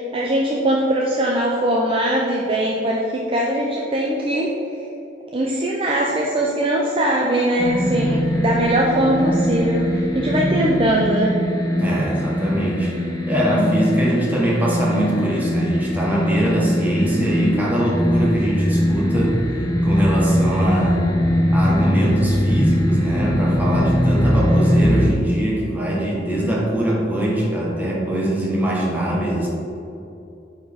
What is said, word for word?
A gente, enquanto profissional formado e bem qualificado, a gente tem que ensinar as pessoas que não sabem, né, assim, da melhor forma possível. A gente vai tentando, né? É, exatamente. É, na física a gente também passa muito por isso, né? A gente está na beira da ciência e cada loucura que a gente escuta com relação a, a argumentos físicos, né? Para falar de tanta baboseira hoje em dia que vai de, desde a cura quântica até coisas inimagináveis, assim.